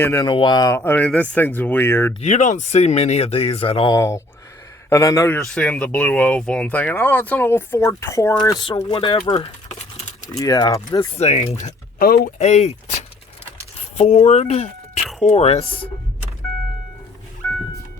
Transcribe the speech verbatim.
in a while. I mean, this thing's weird. You don't see many of these at all. And I know you're seeing the blue oval and thinking, oh, it's an old Ford Taurus or whatever. Yeah, this thing, oh eight Ford Taurus.